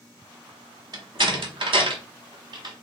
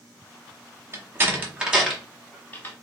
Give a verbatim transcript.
(no speech)